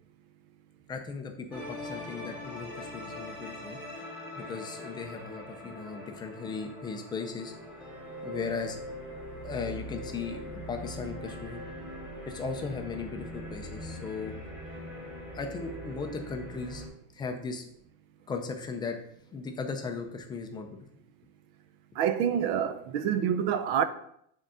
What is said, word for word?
I think the people of Pakistan think that Indian Kashmir is very beautiful because they have a lot of you know different heritage places, whereas uh, you can see Pakistan Kashmir. It's also have many beautiful places. So I think both the countries have this conception that the other side of Kashmir is more beautiful. I think uh, this is due to the art